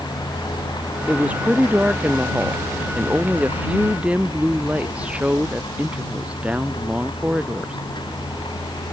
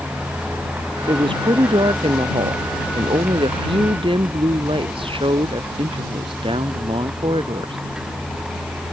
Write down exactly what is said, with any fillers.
It was pretty dark in the hall, and only a few dim blue lights showed at intervals down the long corridors.